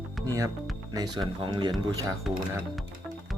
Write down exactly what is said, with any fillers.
นี่ครับในส่วนของเหรียญบูชาครูนะครับ